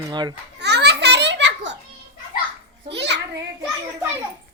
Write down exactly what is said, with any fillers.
ಮಾಡು.